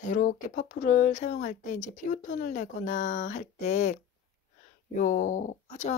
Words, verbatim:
이렇게 퍼프를 사용할 때 이제 피부톤을 내거나 할 때 요 화장